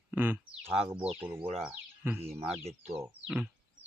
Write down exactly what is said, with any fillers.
తాగబోతులు కూడా ఈ మాదిరితో